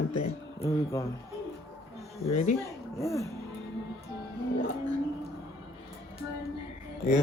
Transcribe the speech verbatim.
There, when we're gone. You ready? Yeah.